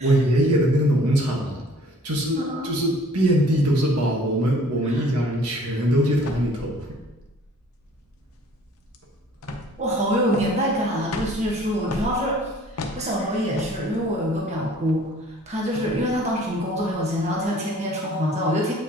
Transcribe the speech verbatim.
我爷爷的那个农场，就是就是遍地都是宝，我们我们一家人全都去打里头。哇，好有年代感啊！这个叙述，主要是我小时候也是，因为我有个表姑，她就是因为她当时工作很有钱，然后她天天充黄家，我就天